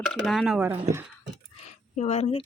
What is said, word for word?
ஃபுல்லான உரங்க. இங்கே பாருங்க